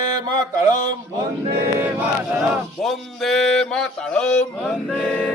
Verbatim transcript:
মাতরম বন্দে মাতরম বন্দে মাতরম বন্দে